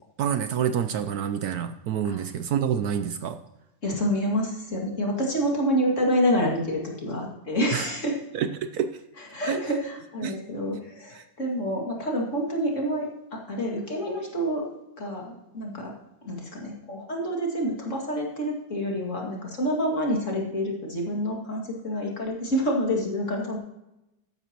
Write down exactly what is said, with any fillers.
バーンで倒れとんちゃうかなみたいな思うんですけど、そんなことないんですか？いや、そう見えますよね。いや、私もたまに疑いながら見てる時はあってあるんですけど、でも、まあ、多分本当にうまい、あ、あれ、受け身の人が、なんか、なんですかね、こう反動で全部飛ばされてるっていうよりは、なんかそのままにされていると自分の関節がいかれてしまうので自分から飛